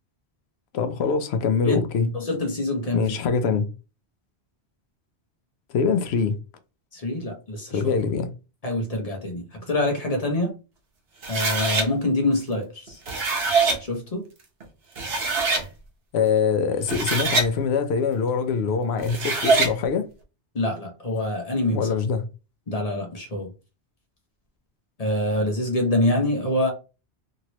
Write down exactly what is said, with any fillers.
طب خلاص هكمله، ايه اوكي. وصلت للسيزون كام ماشي، فيه؟ حاجة تانية. تقريبا ثلاثة. ثلاثة؟ لا لسه في شويه. الغالب يعني. حاول ترجع تاني، هقترح عليك حاجه تانية. آه ممكن ديمون سلايرز، شفته؟ آه س- سمعت عن الفيلم ده تقريبا، اللي هو الراجل اللي هو معاه اف اسود او حاجة. لا لا، هو انمي ولا مش مسلسل. ده؟ لا لا لا، مش هو. آه لذيذ جدا يعني. هو